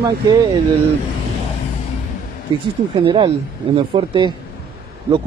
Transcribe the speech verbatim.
Que, el, que existe un general en el fuerte